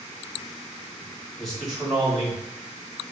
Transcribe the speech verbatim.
Mister Trelawney.